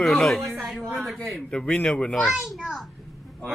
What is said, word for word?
will know. You win the game. The winner will know.